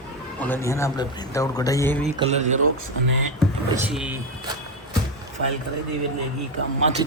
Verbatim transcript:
ઓલાની એને આપણે print out કઢાવીએ એવી કલર ઝેરોક્સ અને પછી ફાઇલ કરાવી દેવી એટલે એ કામમાંથી